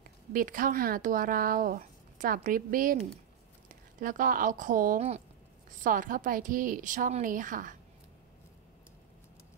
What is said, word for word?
บิดเข้าหาตัวเราจับริบบิ้นแล้วก็เอาโค้งสอดเข้าไปที่ช่องนี้ค่ะ